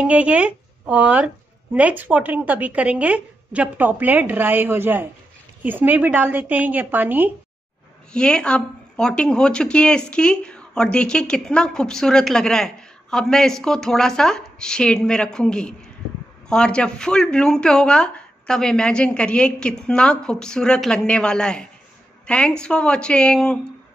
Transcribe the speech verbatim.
ये और next watering तभी करेंगे जब टॉपलेट ड्राई हो जाए। इसमें भी डाल देते हैं ये पानी। ये अब पॉटिंग हो चुकी है इसकी और देखिए कितना खूबसूरत लग रहा है। अब मैं इसको थोड़ा सा शेड में रखूंगी और जब फुल ब्लूम पे होगा तब इमेजिन करिए कितना खूबसूरत लगने वाला है। Thanks for watching.